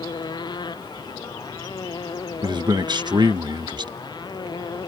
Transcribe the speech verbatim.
It has been extremely interesting.